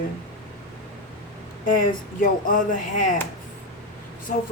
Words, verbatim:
as your other half. So for